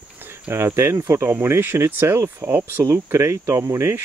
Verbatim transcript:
Uh, then for the ammunition itself, absolute great ammunition.